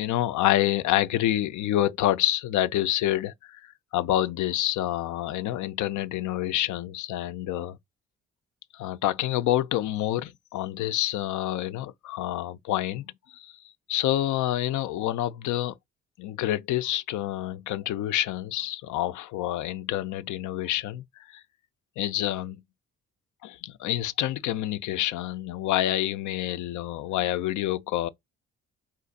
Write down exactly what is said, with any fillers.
You know, I agree your thoughts that you said about this, uh, you know, internet innovations and uh, uh, talking about more on this, uh, you know, uh, point. So, uh, you know, one of the greatest uh, contributions of uh, internet innovation is um, instant communication via email, uh, via video call